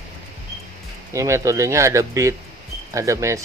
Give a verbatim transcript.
Ini metodenya ada beat, ada mesh.